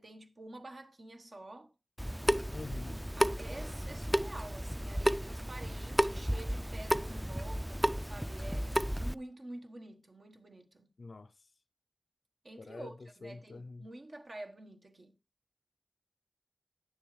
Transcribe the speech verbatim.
Tem, tipo, uma barraquinha só. É, é surreal, assim, areia transparente, cheia de pedras em volta, sabe? É muito, muito bonito, muito bonito. Nossa. Entre Praia do outras, né? Tem Santarém. muita praia bonita aqui.